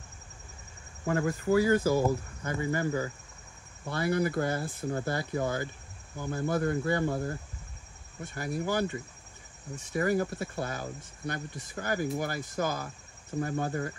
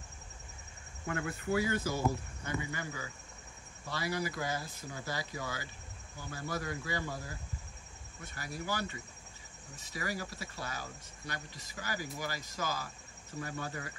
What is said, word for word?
When I was four years old, I remember lying on the grass in our backyard while my mother and grandmother was hanging laundry. I was staring up at the clouds and I was describing what I saw to my mother